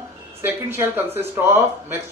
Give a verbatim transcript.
Second shall consist of mixed